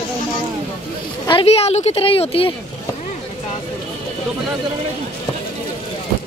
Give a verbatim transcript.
अरबी आलू की तरह ही होती है।